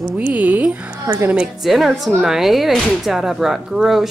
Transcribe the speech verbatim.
We are gonna make dinner tonight. I think Dada brought groceries.